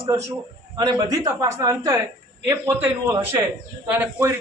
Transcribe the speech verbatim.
કરશું અને બધી તપાસના અંતે એ પોતે ઇન્વોલ્વ હશે તો એને કોઈ